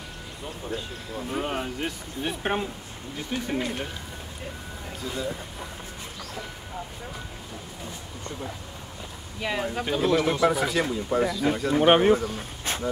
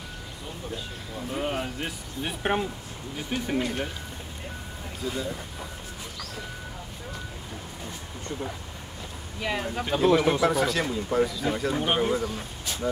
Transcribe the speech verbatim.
Да, здесь, здесь прям действительно нельзя. Сюда. Я забыла. Мы пару совсем будем, пару совсем. Муравьев?